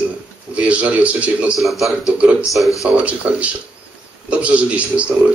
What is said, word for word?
Wyjeżdżali o trzeciej w nocy na targ do Grodźca, Rychwała czy Kalisza. Dobrze żyliśmy z tą rodziną.